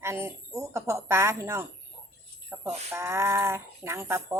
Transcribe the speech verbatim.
อันอู้กระเพาะปลาพี่น้องกระเพาะปลาหนังปลาพอ